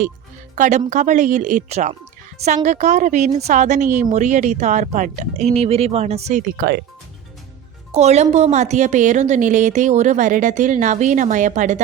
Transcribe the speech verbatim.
கடும் கவலையில் ஏற்றாம். சங்கக்காரவின் சாதனையை முறியடித்தார் பண்ட். இனி விரிவான செய்திகள். கொழும்பு மத்திய பேருந்து நிலையத்தை ஒரு வருடத்தில் நவீனமயப்படுத்த